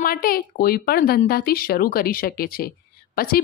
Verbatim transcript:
માટે કોઈ પણ ધંધાથી શરૂ કરી શકે છે। પછી